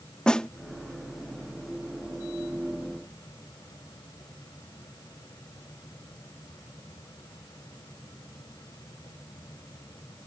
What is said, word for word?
(no speech)